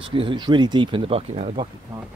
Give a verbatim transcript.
It's really deep in the bucket now. The bucket can't.